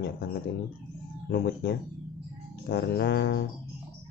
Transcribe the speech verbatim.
banyak banget ini lumutnya karena